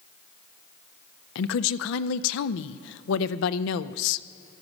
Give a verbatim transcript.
And could you kindly tell me what everybody knows?